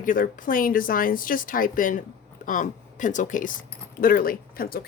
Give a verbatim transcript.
regular plain designs, just type in um, pencil case. Literally, pencil case.